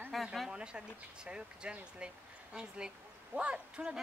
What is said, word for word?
Nikamwonyesha hadi picha hiyo kijana is like she's like what tuna